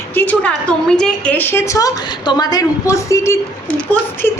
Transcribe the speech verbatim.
কিছু না, তুমি যে এসেছো, তোমাদের উপস্থিতি উপস্থিতি